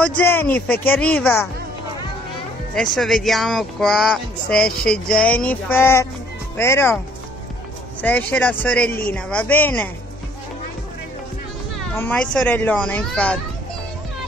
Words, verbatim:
Oh Jennifer che arriva. Adesso vediamo qua se esce Jennifer, vero? Se esce la sorellina, va bene? Non mai sorellona, infatti.